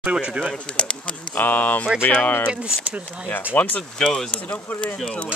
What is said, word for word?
Tell me what you're doing. Um, We're we trying are, to get this to light. Yeah, once it goes, so don't put it in go away.